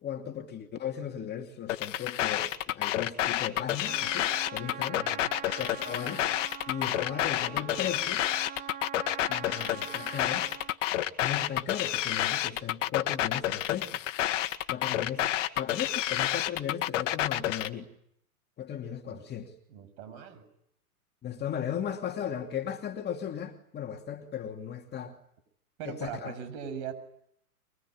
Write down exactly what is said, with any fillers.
cuánto, porque yo a veces los celulares los compro por algún tipo de página, ¿sí? En Instagram, y estaba revisando el precio, y no está caro, no es tan caro, porque me dice que están cuatro millones de pesos, cuatro millones, cuatro millones, cuatro millones trescientos noventa y nueve mil, cuatro millones cuatrocientos. No está mal. No está mal, es más pasable, aunque es bastante para el celular, bueno, bastante, pero no está. Pero para precios de día